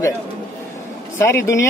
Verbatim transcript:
सारी दुनिया